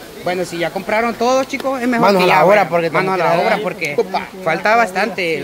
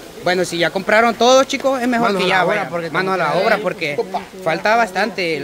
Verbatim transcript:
Bueno, si ya compraron todos, chicos, es mejor manos que ya, a la obra porque manos a la obra porque falta bastante.